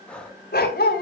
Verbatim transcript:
(no speech)